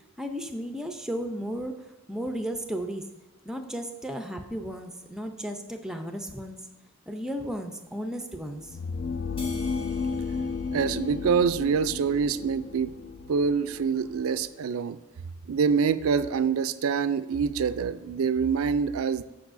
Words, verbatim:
I wish media showed more more real stories, not just uh, happy ones, not just uh, glamorous ones, real ones, honest ones. Yes, because real stories make people feel less alone. They make us understand each other. They remind us